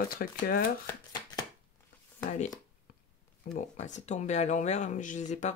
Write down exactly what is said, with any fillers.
Votre cœur. Allez. Bon, bah, c'est tombé à l'envers, mais je les ai pas